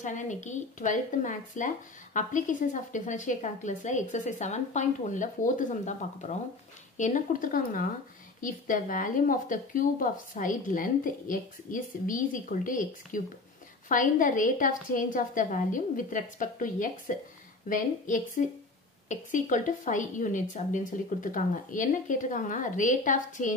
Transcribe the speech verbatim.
இன்னைக்கு twelfth மேத்ஸ்ல applications of differential கால்குலஸ்ல exercise seven point one ல fourth some தான் பார்க்க போறோம். என்ன கொடுத்திருக்காங்கன்னா if the volume of the cube of side length x is v is equal to x cube, find the rate of change of the volume with respect to x when x x equal to five units அப்படினு சொல்லி கொடுத்திருக்காங்க. என்ன கேட்டிருக்காங்கன்னா rate of change